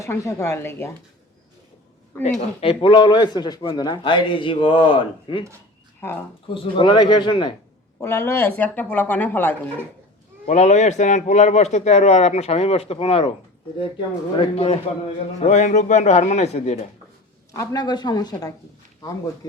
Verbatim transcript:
সংসার করার লাগিয়া এই পোলাও লয়েছেন শেষ পর্যন্ত না আইরে জীবন হুম হ্যাঁ পোলা রেখে আসেন না পোলা লয়ে আছে একটা পোলা কোনে ফলাই দেব পোলা লয়ে আসছেন আর পোলার বয়স তো তেরো আর আপনার স্বামীর বয়স তো পনেরো এটা কেমন রহিম রূপবান হয়ে গেল রহিম রূপবান হারমোনাইছে দিয়ে আপনার সমস্যাটা কি আম করতে